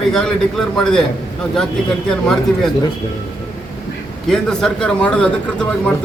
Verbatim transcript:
ಈಗಾಗಲೇ ಡಿಕ್ಲೇರ್ ಮಾಡಿದೆ, ನಾವು ಜಾತಿ ಗಣತಿಯನ್ನು ಮಾಡ್ತೀವಿ ಅಂತ. ಕೇಂದ್ರ ಸರ್ಕಾರ ಮಾಡೋದು ಅಧಿಕೃತವಾಗಿ ಮಾಡ್ತಾರೆ.